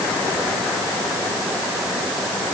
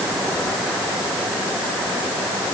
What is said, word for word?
(no speech)